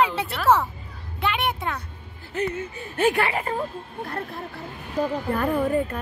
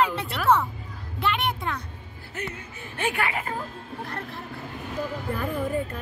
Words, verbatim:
ಚಿಕ್ಕು ಗಾಡಿ ಹತ್ರ ಗಾಡಿ ಹತ್ರ ಯಾರು ಅವರೇ